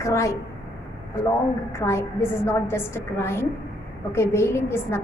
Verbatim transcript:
cry, a long cry. This is not just a crying. Okay, wailing is nothing.